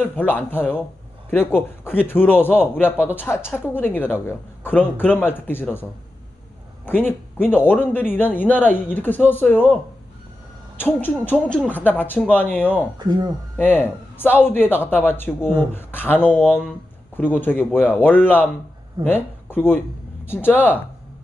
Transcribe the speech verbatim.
별로 안 타요. 그래갖고 그게 들어서 우리 아빠도 차, 차 끌고 다니더라고요. 그런 음. 그런 말 듣기 싫어서. 괜히 괜히 어른들이 이런 이 나라 이렇게 세웠어요. 청춘 청춘 갖다 바친 거 아니에요. 그죠. 예, 사우디에다 갖다 바치고 음. 간호원 그리고 저기 뭐야 월남, 음. 예, 그리고 진짜.